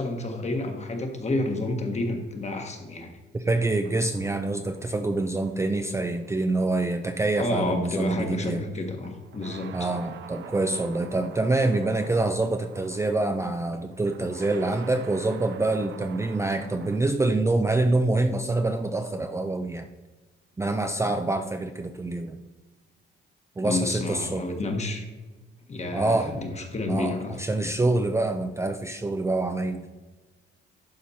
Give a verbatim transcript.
مثلا شهرين او حاجه تغير نظام تمرينك ده احسن يعني. تفاجئ الجسم يعني، قصدك تفاجئه بنظام تاني فيبتدي ان هو يتكيف على اه النظام بتبقى حاجه الجديد شبه يعني. كده، اه بالظبط. اه طب كويس والله. طب تمام، يبقى انا كده هظبط التغذية بقى مع دكتور التغذية اللي عندك، واظبط بقى التمرين معاك. طب بالنسبة للنوم، هل النوم مهم؟ اصل انا بنام متأخر او أوي يعني، بنام على الساعة اربعة الفجر كده طول اليوم، في وبصحى ناس ستة ما, ما الصبح. بتنامش، يا دي اه. مشكله كبيره اه على فكره. عشان الشغل بقى، ما انت عارف الشغل بقى وعمايل.